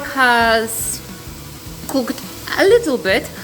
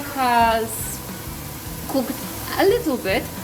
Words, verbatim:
has cooked a little bit,